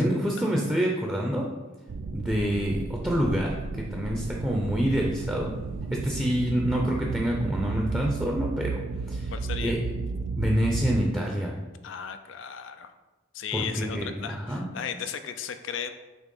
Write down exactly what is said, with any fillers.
Justo me estoy acordando de otro lugar que también está como muy idealizado. Este sí, no creo que tenga como nombre en trastorno, pero ¿cuál sería? Eh, Venecia en Italia. Ah, claro. Sí, ese es otro. Porque, La, ajá, la gente se, se cree